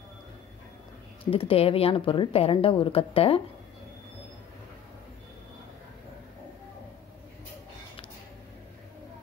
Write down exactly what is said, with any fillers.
இதுக்கு தேவையான பொருள் பிரண்டை ஒரு கத்தை,